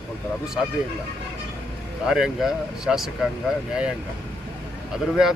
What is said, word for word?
ಅದು ಸಾಧ್ಯ ಇಲ್ಲ. ಕಾರ್ಯಾಂಗ, ಶಾಸಕಾಂಗ, ನ್ಯಾಯಾಂಗ ಅದರದೇ